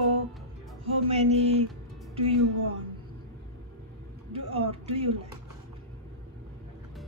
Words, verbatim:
how many do you want? Do, or do you like?